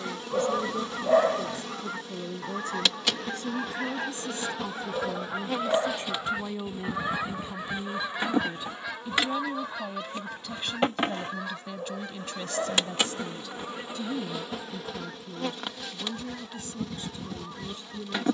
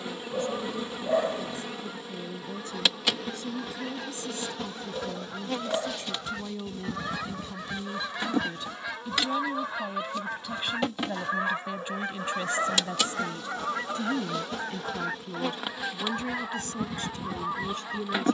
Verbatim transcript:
decided to execute killing Bertie. So he killed the six Scott people and hitched the trip to Wyoming in company with David, a journey required for the protection and development of their joint interests in that state. "For whom?" inquired Floyd, wondering at the selfish tone in which Wheeler's